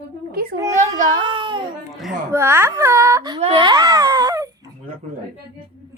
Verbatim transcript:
কি সুন্দর গা, বাবা